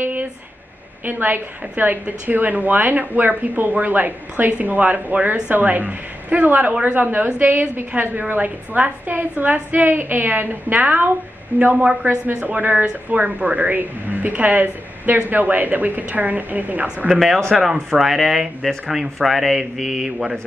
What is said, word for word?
days in like I feel like the two and one where people were like placing a lot of orders, so like mm-hmm. there's a lot of orders on those days because we were like, it's the last day, it's the last day. And now no more Christmas orders for embroidery mm-hmm. because there's no way that we could turn anything else around. The mail said on Friday, this coming Friday, the what is it